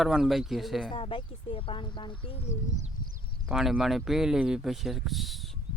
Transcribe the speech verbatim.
કરવાનું બાકી છે બાકી છે પાણી પાણી પી લેવી પાણી પાણી પી લેવી પછી